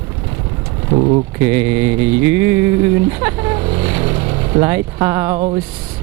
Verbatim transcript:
Okay, yun. Lighthouse.